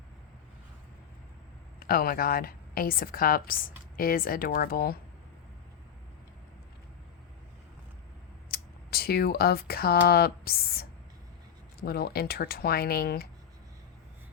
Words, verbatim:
Oh my god. Ace of Cups is adorable. Two of Cups. Little intertwining